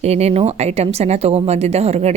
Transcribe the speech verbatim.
ಏನೇನೋ ಐಟಮ್ಸನ್ನು ತೊಗೊಂಬಂದಿದ್ದ ಹೊರಗಡೆ.